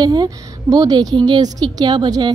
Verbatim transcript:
हैं वो देखेंगे इसकी क्या वजह है।